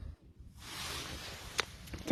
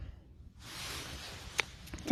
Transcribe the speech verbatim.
(no speech)